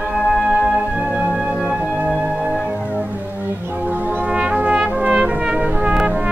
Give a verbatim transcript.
(no speech)